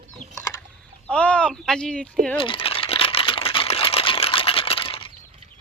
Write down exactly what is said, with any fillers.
ओ बाजी थियो